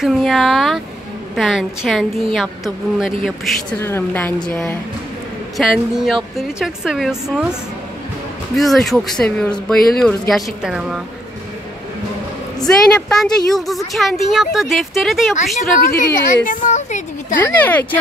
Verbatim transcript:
Bakın ya. Ben kendin yaptı bunları yapıştırırım bence. Kendin yaptığı çok seviyorsunuz. Biz de çok seviyoruz. Bayılıyoruz gerçekten ama. Zeynep bence yıldızı kendin yaptığı deftere de yapıştırabiliriz. Annem al dedi, annem al dedi bir tane. Değil mi?